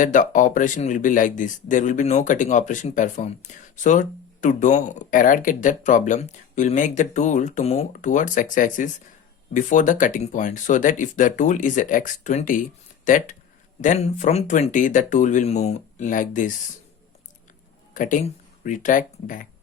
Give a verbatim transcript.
the operation will be like this. There will be no cutting operation performed. So to do eradicate that problem, we will make the tool to move towards x-axis before the cutting point, so that if the tool is at x twenty, that then from twenty the tool will move like this, cutting, retract, back.